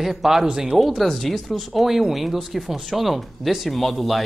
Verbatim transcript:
reparos em outras distros ou em Windows que funcionam desse modo live.